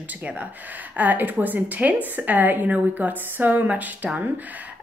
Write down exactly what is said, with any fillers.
together. Uh, it was intense. Uh, you know, we got so much done.